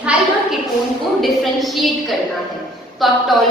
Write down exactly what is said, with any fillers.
हाइड्रोकेटोन को डिफरेंशिएट करना है तो आप